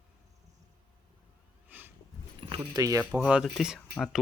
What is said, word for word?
Тут дає погладитись, а тут